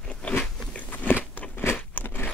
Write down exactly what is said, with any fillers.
(no speech)